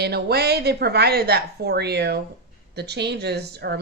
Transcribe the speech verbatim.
In a way, they provided that for you. The changes are